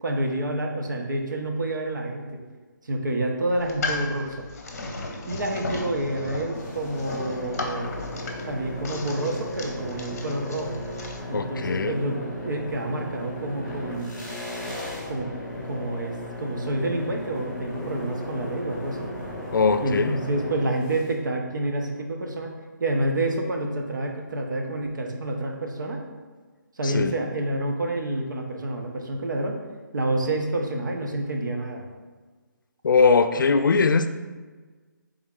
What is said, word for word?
cuando él iba a hablar, o sea, de hecho él no podía ver a la gente, sino que veía a toda la gente borrosa. Y la gente lo veía a él como, también como borroso, pero como un color rojo. Ok. Entonces, quedaba marcado como, como, como, como, es, como soy delincuente o tengo problemas con la ley o algo así. Ok. Y entonces, pues la gente detectaba quién era ese tipo de persona. Y además de eso, cuando trataba de, trataba de comunicarse con la otra persona, o sea, bien sí. sea el ladrón con, el, con la persona o la persona con el ladrón, la voz se distorsionaba y no se entendía nada. Ok, uy, ese es